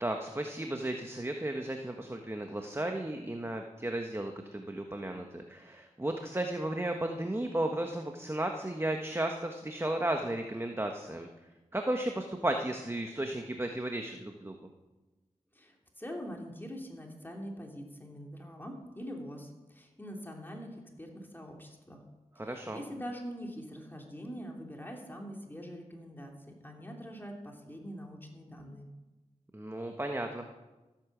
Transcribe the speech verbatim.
Так, спасибо за эти советы. Я обязательно посмотрю и на глоссарии, и на те разделы, которые были упомянуты. Вот, кстати, во время пандемии по вопросам вакцинации я часто встречал разные рекомендации. Как вообще поступать, если источники противоречат друг другу? В целом ориентируйся на официальные позиции Минздрава или ВОЗ и национальных экспертных сообществах. Хорошо. Если даже у них есть расхождения, выбирай самые свежие рекомендации. Они отражают последние научные данные. Ну, понятно.